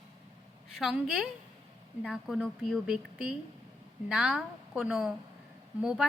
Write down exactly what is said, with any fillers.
সঙ্গে না কোনো প্রিয় ব্যক্তি, না কোনো মোবাইল